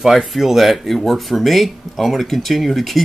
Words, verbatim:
If I feel that it worked for me, I'm going to continue to keep